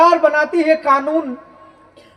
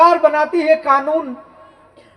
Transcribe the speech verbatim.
बनाती है कानून,